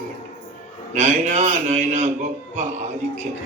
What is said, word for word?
నాయనా నాయనా గొప్ప ఆధిక్యత